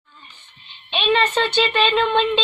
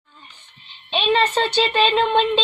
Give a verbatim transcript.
Ina so ce ta yi